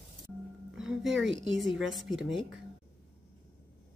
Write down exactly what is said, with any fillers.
Very easy recipe to make.